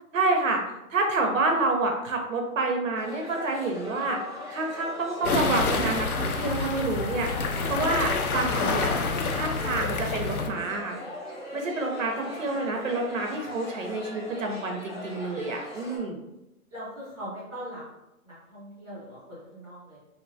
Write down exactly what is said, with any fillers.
ใช่ค่ะ ถ้าแถวบ้านเราอะขับรถไปมาเนี่ยก็จะเห็นว่าข้าง ๆ ต้อง ต้องระวังนะนักท่องเที่ยวไม่รู้เนี่ย เพราะว่าบางคนเนี่ยข้างทางจะเป็นรถม้าอะค่ะ ไม่ใช่เป็นรถม้าท่องเที่ยวด้วยนะ เป็นรถม้าที่เขาใช้ในชีวิตประจำวันจริง ๆ เลยอะ อืม แล้วคือเขาไม่ต้อนรับนักท่องเที่ยว หรือว่าคนข้างนอกเลย